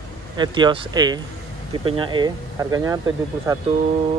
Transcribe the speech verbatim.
Etios E, tipenya E, harganya tujuh puluh satu